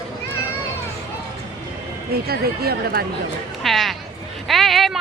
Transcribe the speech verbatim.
এইটা দেখি আমরা বাড়ি যাবো। হ্যাঁ।